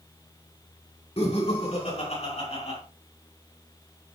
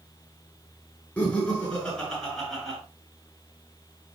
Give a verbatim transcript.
(no speech)